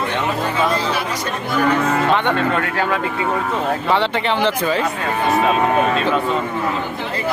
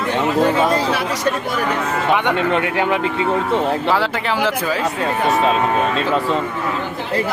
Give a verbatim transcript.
বাজারটা কেমন যাচ্ছে ভাই?